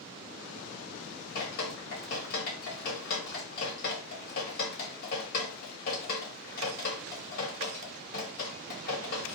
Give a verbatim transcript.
(no speech)